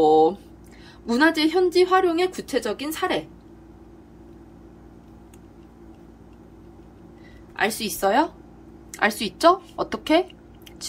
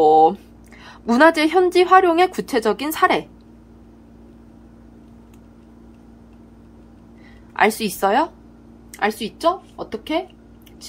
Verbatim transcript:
어, 문화재 현지 활용의 구체적인 사례 알 수 있어요? 알 수 있죠? 어떻게?